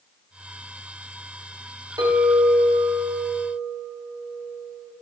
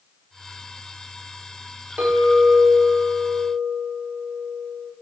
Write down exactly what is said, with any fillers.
(no speech)